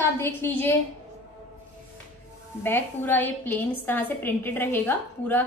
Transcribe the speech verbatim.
आप देख लीजिए बैक पूरा ये प्लेन इस तरह से प्रिंटेड रहेगा, पूरा